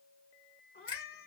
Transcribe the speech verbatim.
(no speech)